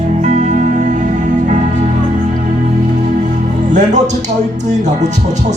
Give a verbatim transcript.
Le nto othi xa uyicinga kutshotshoza